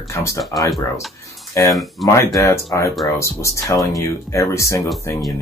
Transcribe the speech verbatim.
it comes to eyebrows. And my dad's eyebrows was telling you every single thing you need.